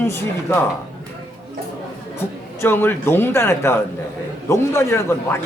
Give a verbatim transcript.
윤석열이가 국정을 농단했다는데 농단이라는 건 많이